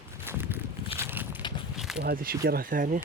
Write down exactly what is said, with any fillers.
وهذه شجرة ثانية